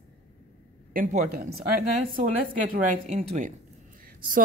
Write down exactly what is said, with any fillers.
importance. All right, guys, so let's get right into it. So